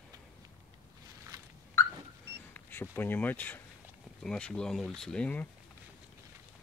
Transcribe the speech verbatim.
Чтобы понимать, это наша главная улица Ленина.